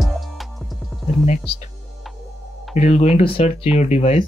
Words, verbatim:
then next it will going to search your device.